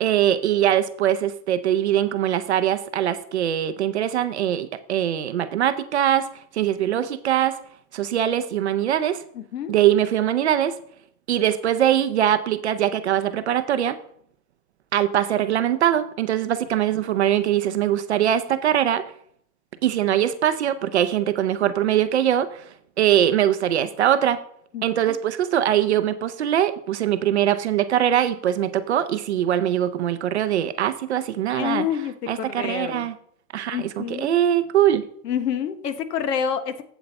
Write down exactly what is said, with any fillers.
Eh, y ya después, este, te dividen como en las áreas a las que te interesan, eh, eh, matemáticas, ciencias biológicas, sociales y humanidades. Uh-huh. De ahí me fui a humanidades y después de ahí ya aplicas, ya que acabas la preparatoria, al pase reglamentado. Entonces básicamente es un formulario en que dices, me gustaría esta carrera y si no hay espacio, porque hay gente con mejor promedio que yo, eh, me gustaría esta otra. Entonces, pues justo ahí yo me postulé, puse mi primera opción de carrera y pues me tocó. Y sí, igual me llegó como el correo de, ha sido asignada Ay, este a esta correo. carrera. Ajá, uh-huh. Es como que, eh, cool. Uh-huh. Ese correo, ese